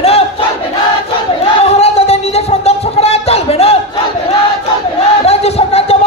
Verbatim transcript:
না চলবে না চলবে না মহারাজাদের নিজের সন্তান সরকার চলবে না চলবে না চলবে না রাজ্য সরকার